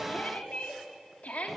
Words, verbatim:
ten